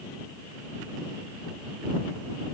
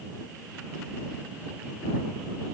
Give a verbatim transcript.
(no speech)